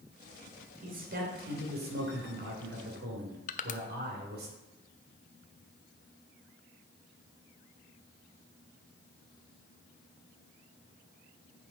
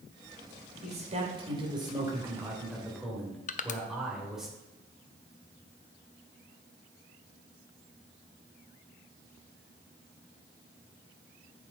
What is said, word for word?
He stepped into the smoking compartment of the Pullman, where I was.